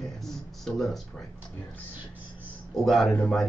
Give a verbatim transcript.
Yes. So let us pray. Yes. Oh God, in the mighty